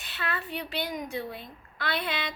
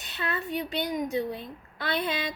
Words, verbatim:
have you been doing? I had